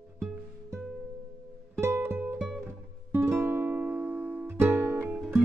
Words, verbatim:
(no speech)